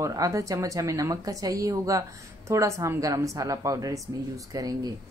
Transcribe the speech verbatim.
और आधा चम्मच हमें नमक का चाहिए होगा। थोड़ा सा हम गरम मसाला पाउडर इसमें यूज़ करेंगे।